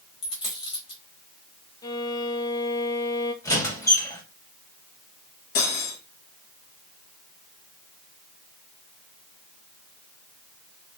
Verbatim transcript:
(no speech)